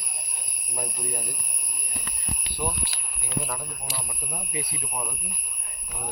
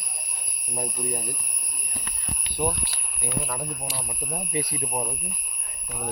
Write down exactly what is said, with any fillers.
எனக்கு புரியாது. ஸோ எங்கே நடந்து போனால் மட்டும்தான் பேசிக்கிட்டு போகிறதுக்கு எங்களுக்கு